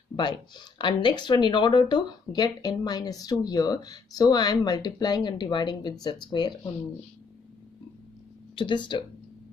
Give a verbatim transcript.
by. And next one, in order to get n minus two here, so I am multiplying and dividing with z square on to this term.